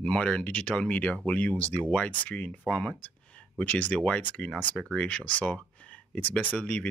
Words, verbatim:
modern digital media will use the widescreen format, which is the widescreen aspect ratio. So it's best to leave it